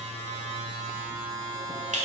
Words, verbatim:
(no speech)